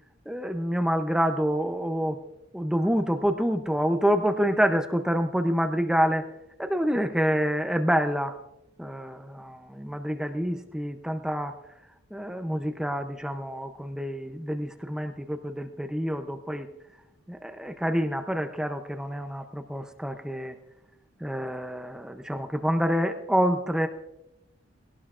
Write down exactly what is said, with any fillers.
eh, mio malgrado ho, ho dovuto, ho potuto, ho avuto l'opportunità di ascoltare un po' di madrigale e devo dire che è bella, eh, i madrigalisti, tanta eh, musica diciamo con dei- degli strumenti proprio del periodo, poi eh, è carina, però è chiaro che non è una proposta che, eh, diciamo, che può andare oltre